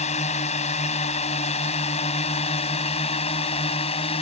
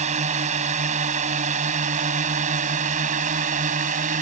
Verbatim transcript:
(no speech)